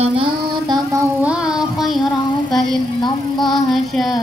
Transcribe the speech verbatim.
ما تطوع خيرا فإن الله شاكر